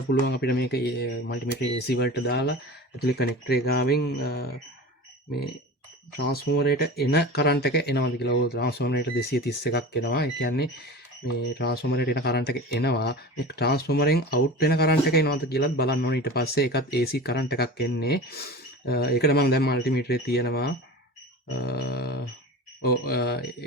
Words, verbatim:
පුළුවන් අපිට මේක මල්ටිමීටර් A C වලට දාලා ඇතුලේ කනෙක්ටර් එක ගාවින් මේ ට්‍රාන්ස්ෆෝමරේට එන කරන්ට් එක එනවාද කියලා. ඔය ට්‍රාන්ස්ෆෝමරේට දෙසිය තිස් එකක් එනවා. ඒ කියන්නේ මේ ට්‍රාන්ස්ෆෝමරේට එන කරන්ට් එක එනවා. මේ ට්‍රාන්ස්ෆෝමරෙන් අවුට් වෙන කරන්ට් එක එනවාද කියලාත් බලන්න ඕනේ. ඊට පස්සේ ඒකත් A C කරන්ට් එකක් එන්නේ. ඒකට මම දැන් මල්ටිමීටරේ තියෙනවා. ඔව්